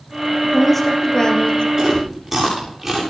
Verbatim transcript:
Who is going to graduate?